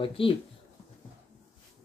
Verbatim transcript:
Aqui